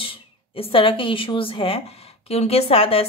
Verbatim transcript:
इस तरह के इश्यूज़ हैं कि उनके साथ